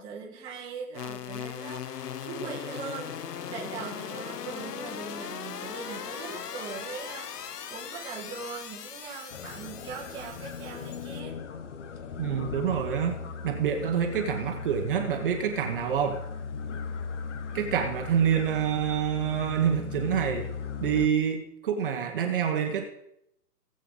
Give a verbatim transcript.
trở nên hay, là trở nên nó thú vị hơn. Đoạn đầu thì nó cũng như là mình tự nhiên là thấy mắc cười, thấy cũng bắt đầu vô những bạn kéo trao cái trao này kia. Ừ, đúng rồi á. Đặc biệt tôi thấy cái cảnh mắc cười nhất, bạn biết cái cảnh nào không? Cái cảnh mà thanh niên uh, nhân vật chính này đi khúc mà đã leo lên cái